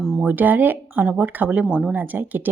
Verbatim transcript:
ময়দাৰে অনবৰত খাবলৈ মনো নাযায়। কেতিয়া